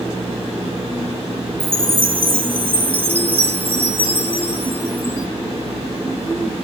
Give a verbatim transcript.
(no speech)